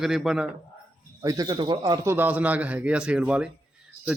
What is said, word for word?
ਤਕਰੀਬਨ ਇੱਥੇ ਘੱਟੋ ਘੱਟ ਅੱਠ ਤੋਂ ਦਸ ਨਾਗ ਹੈਗੇ ਆ ਸੇਲ ਵਾਲੇ। ਤੇ